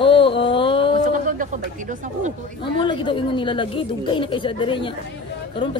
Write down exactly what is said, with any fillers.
Oo, oo. Kung sa kasod ako, bay, kilos na ko. Oo, mo lagi daw ingon nila lagi. Dugay na kayo sa adere niya. Karon